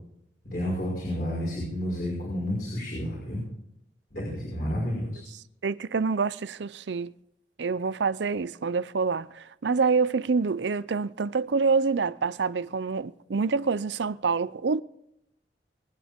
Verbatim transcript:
Dei uma voltinha lá nesse museu e como muito sushi lá, viu? Delícia, maravilhoso. Eita, que eu não gosto de sushi. Eu vou fazer isso quando eu for lá. Mas aí eu fico em dú- eu tenho tanta curiosidade para saber como muita coisa em São Paulo.